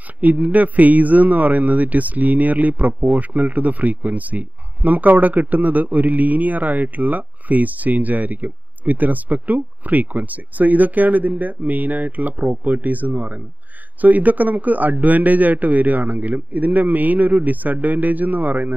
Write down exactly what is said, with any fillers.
ഇതിൻ്റെ ഫേസ് എന്ന് പറയുന്നത് it is linearly proportional to the frequency. നമുക്കവിടെ കിട്ടുന്നത് ഒരു ലീനിയർ ആയിട്ടുള്ള ഫേസ് ചേഞ്ച് ആയിരിക്കും with respect to frequency. So ഇതൊക്കെയാണ് ഇതിൻ്റെ മെയിൻ ആയിട്ടുള്ള പ്രോപ്പർട്ടീസ് എന്ന് പറയുന്നത്. സോ ഇതൊക്കെ നമുക്ക് അഡ്വാൻറ്റേജ് ആയിട്ട് വരികയാണെങ്കിലും ഇതിൻ്റെ മെയിൻ ഒരു ഡിസഡ്വാൻറ്റേജ് എന്ന് പറയുന്നത്